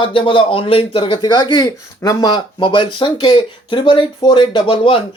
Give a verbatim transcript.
ಮಾಧ್ಯಮದ ಆನ್ಲೈನ್ ತರಗತಿಗಾಗಿ ನಮ್ಮ ಮೊಬೈಲ್ ಸಂಖ್ಯೆ triple eight four eight double one